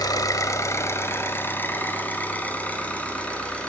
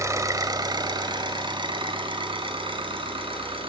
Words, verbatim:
(no speech)